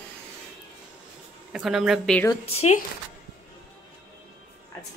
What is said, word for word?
এখন আমরা বেরোচ্ছি।